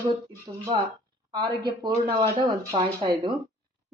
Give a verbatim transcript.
ಇದು ತುಂಬ ಆರೋಗ್ಯಪೂರ್ಣವಾದ ಒಂದು ಪಾಯಸ ಇದು.